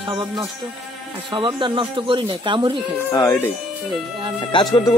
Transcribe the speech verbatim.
স্বভাব নষ্ট আর স্বভাবটা নষ্ট করি না কামড়ি খাই হ্যাঁ এটাই কাজ করতে